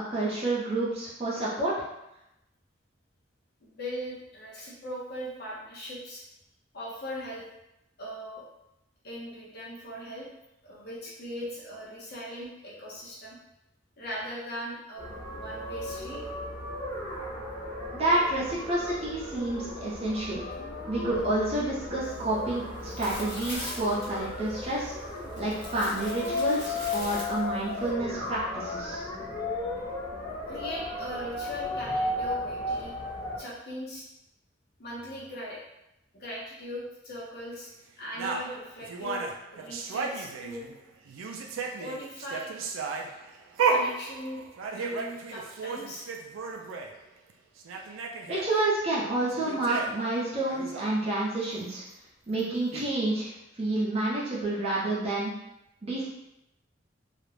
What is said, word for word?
cultural groups for support? Build reciprocal partnerships, offer help uh, in return for help, uh, which creates a resilient ecosystem rather than a one way street. That reciprocity seems essential. We could also discuss coping strategies for collective stress, like family rituals or a mindfulness practices. Create a ritual calendar, weekly check ins, monthly gra- gratitude circles, Now, annual if you want reflective to have a strike resets to evasion, use a technique. Step to fortify the side. connection Try to hit right during between the tough fourth and times. fifth vertebrae. Snap the neck and hit. Rituals can also Good mark day. Hands milestones up. and transitions, making change feel manageable rather than